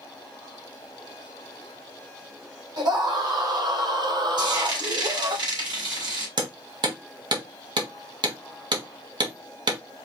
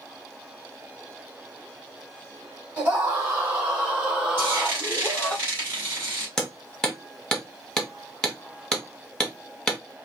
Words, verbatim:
(no speech)